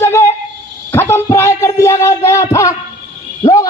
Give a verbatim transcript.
जगह खत्म प्राय कर दिया गया था। लोग